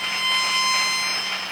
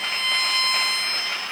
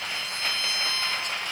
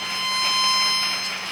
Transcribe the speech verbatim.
(no speech)